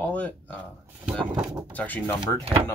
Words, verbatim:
wallet, uh, and then it's actually numbered, hand numbered.